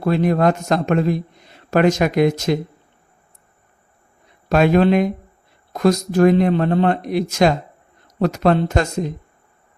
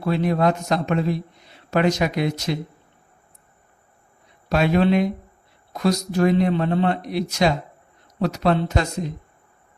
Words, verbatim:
કોઈની વાત સાંભળવી પડી શકે છે. ભાઈઓને ખુશ જોઈને મનમાં ઈચ્છા ઉત્પન્ન થશે.